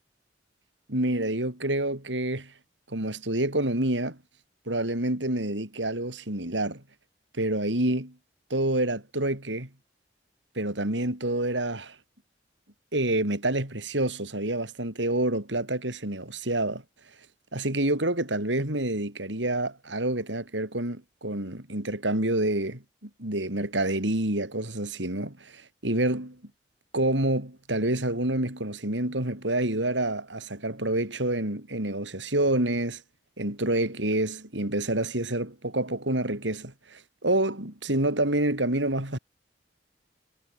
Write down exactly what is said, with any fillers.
Mira, yo creo que como estudié economía, probablemente me dedique a algo similar, pero ahí todo era trueque, pero también todo era eh, metales preciosos, había bastante oro, plata que se negociaba. Así que yo creo que tal vez me dedicaría a algo que tenga que ver con, con intercambio de, de mercadería, cosas así, ¿no? Y ver cómo tal vez alguno de mis conocimientos me pueda ayudar a, a sacar provecho en, en negociaciones, en trueques y empezar así a hacer poco a poco una riqueza. O si no, también el camino más